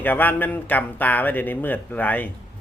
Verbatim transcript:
กับว่านมันกำตาไว้เดี๋ยวนี้มืดไร